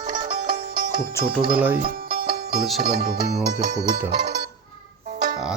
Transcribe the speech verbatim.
খুব ছোটোবেলায় পড়েছিলাম রবীন্দ্রনাথের কবিতা।